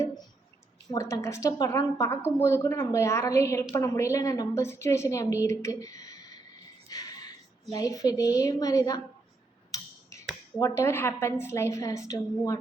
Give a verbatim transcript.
ஒருத்தன் கஷ்டப்படுறான்னு பார்க்கும்போது கூட நம்ம யாராலையும் ஹெல்ப் பண்ண முடியல. ஏன்னா நம்ம சுச்சுவேஷனே அப்படி இருக்குது. லைஃப் இதே மாதிரி தான். What ever happens, life has to move on.